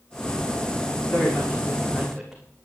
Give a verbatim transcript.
Third, that's it.